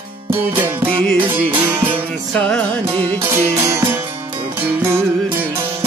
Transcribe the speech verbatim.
Bu can bizi insan etti. Gördüğünüz